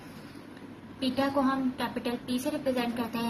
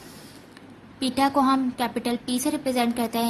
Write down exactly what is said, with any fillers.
beta को हम capital P से रिप्रेजेंट करते हैं